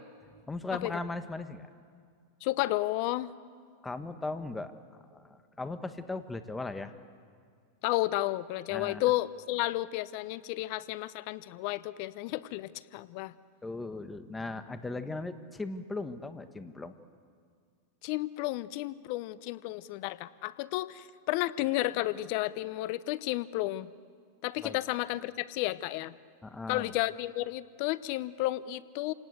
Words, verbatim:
Kamu suka Apa makanan manis-manis enggak? Suka dong. Kamu tahu enggak, kamu pasti tahu gula Jawa lah ya? Tahu tahu, gula Jawa itu Nah, selalu biasanya ciri khasnya masakan Jawa itu biasanya gula Jawa. betul. Nah, ada lagi yang namanya cimplung, tahu nggak cimplung? Cimplung cimplung cimplung, sebentar Kak, aku tuh pernah dengar kalau di Jawa Timur itu cimplung, tapi kita Apa? samakan persepsi ya Kak ya. Kalau di Heeh. Jawa Timur itu cimplung itu